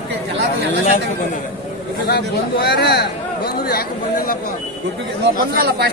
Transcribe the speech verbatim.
ಬಂದು ಯಾಕೆ ಬಂದಿಲ್ಲಪ್ಪ ಬಂದಲ್ಲ